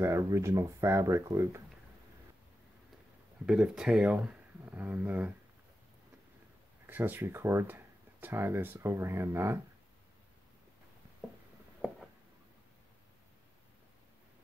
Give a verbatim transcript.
that original fabric loop. A bit of tail on the accessory cord to tie this overhand knot.